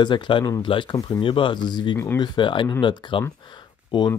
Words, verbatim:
sehr klein und leicht komprimierbar, also sie wiegen ungefähr hundert Gramm und